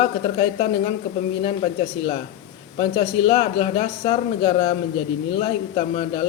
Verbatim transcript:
Keterkaitan dengan kepemimpinan Pancasila. Pancasila adalah dasar negara, menjadi nilai utama dalam